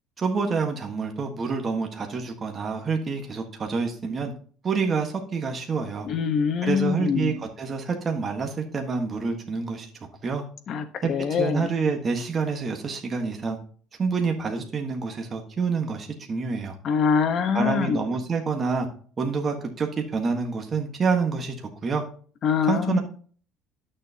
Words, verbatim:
초보자용 작물도 물을 너무 자주 주거나 흙이 계속 젖어 있으면 뿌리가 썩기가 쉬워요. 그래서 흙이 음. 겉에서 살짝 말랐을 때만 물을 주는 것이 좋고요. 아 햇빛은 그래? 하루에 네 시간에서 여섯 시간 이상 충분히 받을 수 있는 곳에서 키우는 것이 중요해요. 바람이 아. 너무 세거나 온도가 급격히 변하는 곳은 피하는 것이 좋고요. 아. 상처나